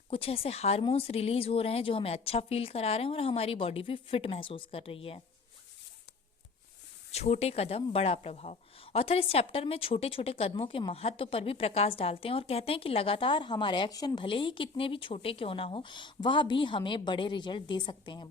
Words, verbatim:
कुछ ऐसे hormones release हो रहे हैं जो हमें अच्छा फील करा रहे हैं और हमारी बॉडी भी फिट महसूस कर रही है। छोटे कदम बड़ा प्रभाव। ऑथर इस चैप्टर में छोटे छोटे कदमों के महत्व पर भी प्रकाश डालते हैं और कहते हैं कि लगातार हमारे एक्शन भले ही कितने भी छोटे क्यों ना हो, वह भी हमें बड़े रिजल्ट दे सकते हैं।